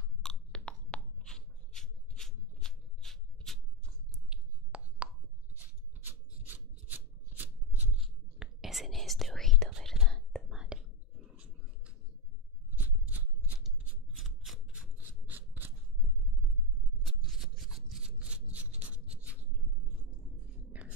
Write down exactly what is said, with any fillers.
Es en este ojito, ¿verdad? Vale.